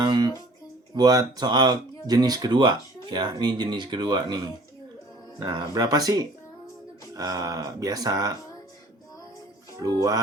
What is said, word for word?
Um, buat soal jenis kedua ya, ini jenis kedua nih. Nah, berapa sih uh, biasa luas